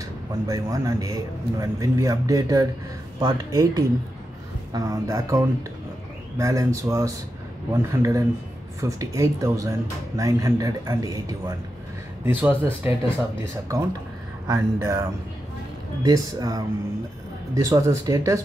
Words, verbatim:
one by one, and when, when we updated part eighteen, uh, the account balance was one hundred fifty-eight thousand nine hundred eighty-one. This was the status of this account, and um, this um, this was the status